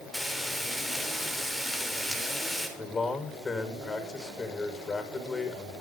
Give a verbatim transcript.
The long, thin, practiced fingers rapidly